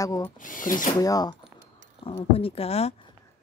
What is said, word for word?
하고 그러시고요. 어, 보니까